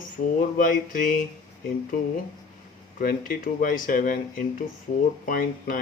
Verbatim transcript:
four by three into twenty-two by seven into four point nine